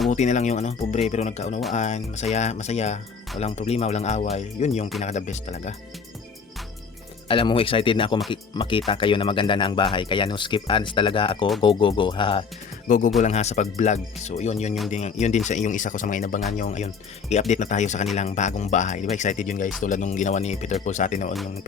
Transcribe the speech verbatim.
Buti na lang yung ano, pobre pero nagkaunawaan, masaya, masaya, walang problema, walang away. Yun yung pinaka the best talaga. Alam mo, excited na ako maki- makita kayo na maganda na ang bahay. Kaya no skip ads talaga ako. Go, go, go, ha. Go, go, go lang ha sa pag-vlog. So, yun, yun, yun, yun, yun din sa yung isa ko sa mga inabangan yung, ayun, i-update na tayo sa kanilang bagong bahay. Diba? Excited yun guys. Tulad nung ginawa ni Peter Paul sa atin noon yung